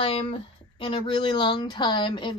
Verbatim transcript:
time in a really long time. It